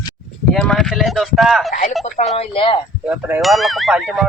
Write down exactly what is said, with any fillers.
ಏನ್ ಮಾಡ್ತಿಲ್ಲ ದೋಸ್ತ ಕಾಯಿಲೆ ಕೂತಾನ ಇಲ್ಲೇ ಇವತ್ತು ರವಿವಾರ ಪಾರ್ಟಿ ಮಾಡ